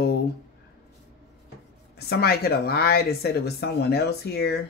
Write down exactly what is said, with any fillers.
somebody could have lied and said it was someone else here.